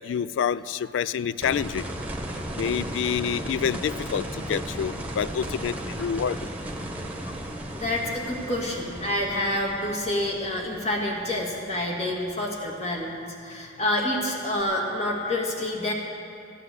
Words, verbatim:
you found surprisingly challenging, maybe even difficult to get through, but ultimately rewarding? That's a good question. I'd have to say uh, Infinite Jest by David Foster Wallace. Uh, it's uh, notoriously dense.